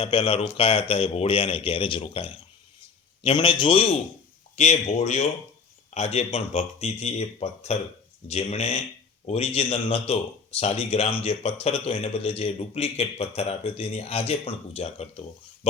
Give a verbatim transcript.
પહેલાં રોકાયા હતા એ ભોળિયાને ઘેર જ રોકાયા. એમણે જોયું કે ભોળિયો આજે પણ ભક્તિથી એ પથ્થર જેમણે ઓરિજિનલ નહોતો, શાલિગ્રામ જે પથ્થર હતો એને બદલે જે ડુપ્લિકેટ પથ્થર આપ્યો હતો એની આજે પણ પૂજા કરતો.